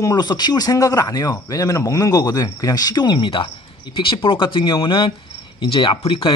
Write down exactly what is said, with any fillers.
식용물로서 키울 생각을 안 해요. 왜냐면 먹는 거거든. 그냥 식용입니다. 이 픽시프록 같은 경우는 이제 아프리카에